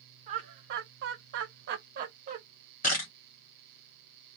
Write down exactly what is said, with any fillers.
(no speech)